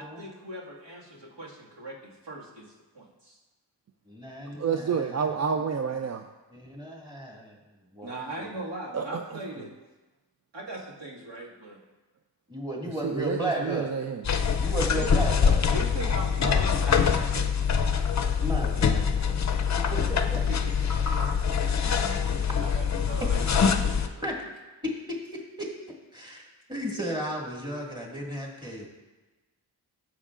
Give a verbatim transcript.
I think whoever answers the question correctly first gets the points. Let's do it. I'll, I'll win right now. Nah, I ain't gonna lie, but I played it. I got some things right, but you wasn't you wasn't real black, huh? You wasn't real black. He said I was young and I didn't have cable.